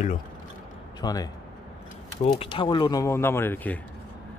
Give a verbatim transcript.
일로 저 안에 이렇게 타고 일로 넘어온단 말이야. 이렇게